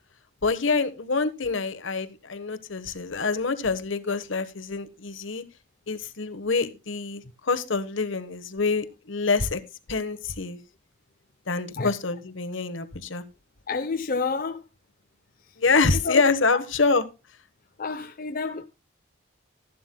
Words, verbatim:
But here, one thing I, I I notice is as much as Lagos life isn't easy, it's l- way the cost of living is way less expensive than the cost of living here in Abuja. Are you sure? Yes, Because yes, I'm sure. ah, in Abu-